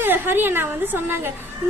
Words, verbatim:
ஹரியானா வந்து சொன்னாங்க